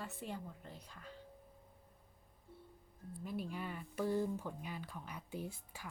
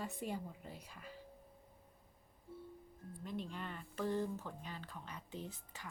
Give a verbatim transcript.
รัสเซียหมดเลยค่ะแม่หนิงอ่ะปลื้มผลงานของอาร์ติสต์ค่ะ